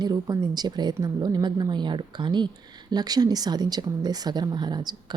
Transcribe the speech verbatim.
రూపొందించే ప్రయత్నంలో నిమగ్నమయ్యాడు. కానీ లక్ష్యాన్ని సాధించకముందే సగర మహారాజు